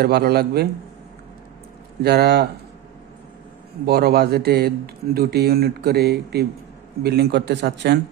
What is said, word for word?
ভালো লাগবে। যারা বড় বাজেটে দুটি ইউনিট করে একটি বিল্ডিং করতে চাচ্ছেন